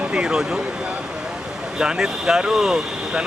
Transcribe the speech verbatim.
ఈరోజు గాంధీ గారు తన